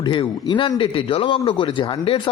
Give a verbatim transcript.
ঢেউ ইনান্ডেটে জলমগ্ন করেছে হান্ড্রেডস